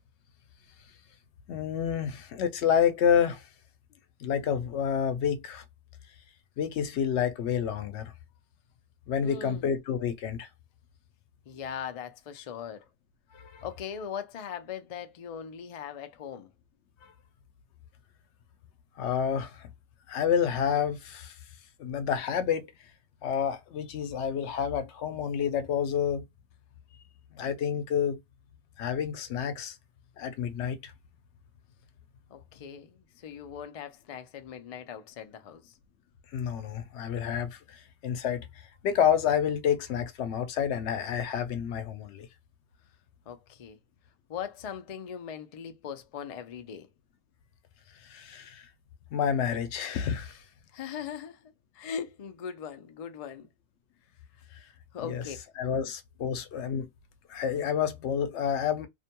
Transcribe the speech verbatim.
Mm, it's like a, like a uh, week. Week is feel like way longer when we Hmm. compare to weekend. Yeah, that's for sure. Okay, what's a habit that you only have at home? Uh, I will have the, the habit, uh, which is I will have at home only. That was, uh, I think, uh, having snacks at midnight. Okay, so you won't have snacks at midnight outside the house. No, no, I will have inside because I will take snacks from outside and I, I have in my home only. Okay. What's something you mentally postpone every day? My marriage. Good one, good one. Okay. Yes, I was post. Um, I, I was post. Uh, I'm